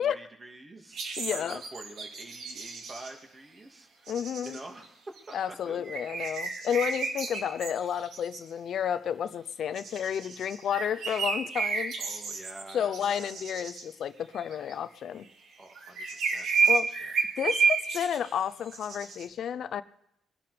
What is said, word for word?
forty degrees. Yeah. Not forty, like eighty, eighty-five degrees. Mm-hmm. You know? Absolutely, I know. And when you think about it, a lot of places in Europe, it wasn't sanitary to drink water for a long time. Oh, yeah. So wine and beer is just like the primary option. Oh, one hundred percent. one hundred percent. Well, this has been an awesome conversation. I'm